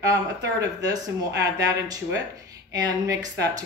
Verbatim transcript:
um, a third of this, and we'll add that into it and mix that together.